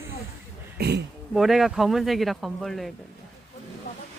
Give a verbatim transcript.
모래가 검은색이라 건벌레 애들.